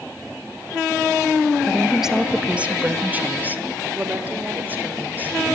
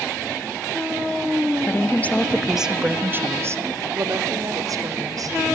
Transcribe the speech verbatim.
Cutting himself a piece of bread and cheese, lamenting that experience.